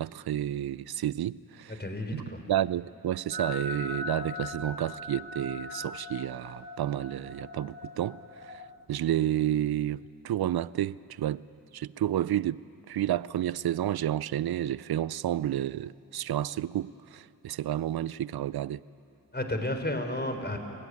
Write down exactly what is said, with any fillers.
pas très saisi. Ah, t'es allé vite, quoi. Là, avec, ouais, c'est ça. Et là, avec la saison quatre qui était sortie il y a pas mal, il y a pas beaucoup de temps, je l'ai tout rematé, tu vois. J'ai tout revu depuis la première saison, j'ai enchaîné, j'ai fait l'ensemble euh, sur un seul coup. Et c'est vraiment magnifique à regarder. Ah, t'as bien fait, hein. Non, bah,